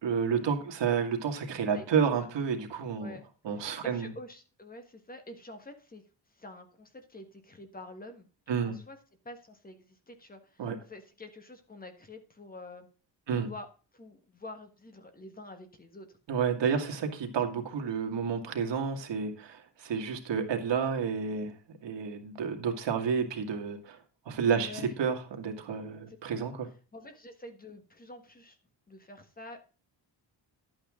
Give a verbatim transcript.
Le le temps ça le temps ça crée la Ouais, peur un peu et du coup on ouais on se et puis freine. au ch ouais, c'est ça et puis en fait, c'est c'est un concept qui a été créé par l'homme, donc en Mmh. soi, c'est pas censé exister, tu vois? Ouais. C'est c'est quelque chose qu'on a créé pour, heu, Mmh. pouvoir pouvoir vivre les uns avec les autres. Ouais, d'ailleurs, c'est ça qui parle beaucoup, le moment présent, c'est c'est juste, heu, être là et et de d'observer et puis de en fait, lâcher ses Ouais, peurs, d'être, heu, c'est ça. présent, quoi. En fait, j'essaye de plus en plus de faire ça